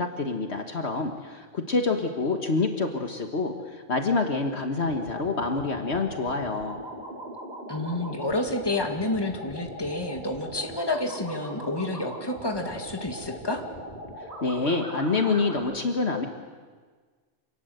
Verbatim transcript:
부탁드립니다.처럼 구체적이고 중립적으로 쓰고 마지막엔 감사 인사로 마무리하면 좋아요. 음, 여러 세대의 안내문을 돌릴 때 너무 친근하게 쓰면 오히려 역효과가 날 수도 있을까? 네, 안내문이 너무 친근하면